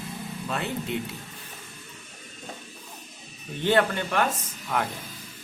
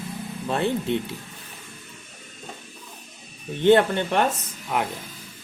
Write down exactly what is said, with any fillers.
By D T. तो ये अपने पास आ गया।